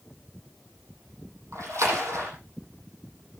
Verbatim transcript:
(no speech)